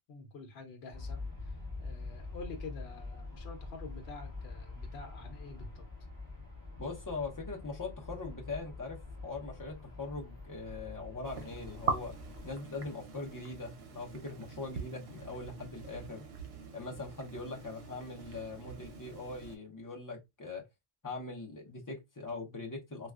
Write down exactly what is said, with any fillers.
تكون كل حاجة جاهزة. آه، قول لي كده، مشروع التخرج بتاعك آه، بتاع عن ايه بالضبط؟ بص، هو فكرة مشروع التخرج بتاعي، انت عارف حوار مشاريع التخرج آه، عبارة عن ايه؟ اللي هو ناس بتقدم افكار جديدة او فكرة مشروع جديدة من اول لحد الاخر. يعني مثلا حد يقول لك انا هعمل آه، موديل اي اي، بيقول لك آه، هعمل ديتكت او بريدكت